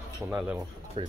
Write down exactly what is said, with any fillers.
Well, not little, pretty